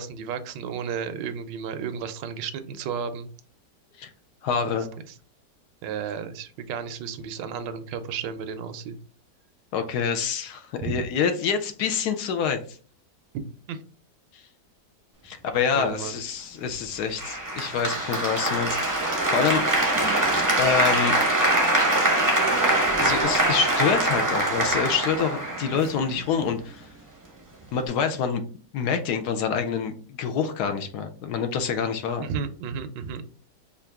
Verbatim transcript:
die wachsen, ohne irgendwie mal irgendwas dran geschnitten zu haben. Haare. Äh, ich will gar nicht wissen, wie es an anderen Körperstellen bei denen aussieht. Okay, das, jetzt, jetzt ein bisschen zu weit. Aber ja, es ist, es ist echt, ich weiß nicht, was du meinst. Vor allem, ähm, es, es stört halt auch, weißt du, es stört auch die Leute um dich rum und man, du weißt, man merkt ja irgendwann seinen eigenen Geruch gar nicht mehr. Man nimmt das ja gar nicht wahr. Mhm, mhm, mhm.